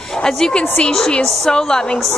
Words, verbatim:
As you can see, she is so loving.